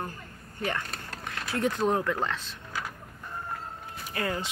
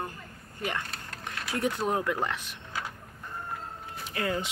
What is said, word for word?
Yeah, she gets a little bit less. And